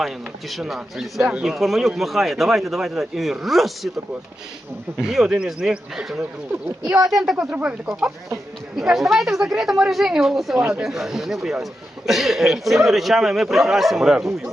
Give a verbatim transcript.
Тишина. Інформанюк махає, давайте, давайте, давайте. І він раз, всі тако. І один із них потягнув другу руку. І один тако зробив, тако, хоп. І каже, давайте в закритому режимі голосувати. Не боялися. Цими речами ми прикрасимо тую.